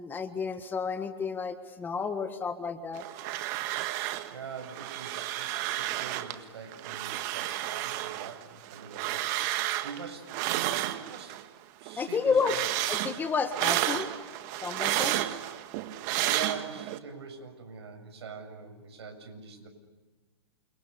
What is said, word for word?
I didn't saw anything like snow or stuff like that. Yeah, because it's, it's, it's like it was, I think it was. I think it was actually something. Yeah, I think we're still talking. It's uh, you know, it's uh, changes the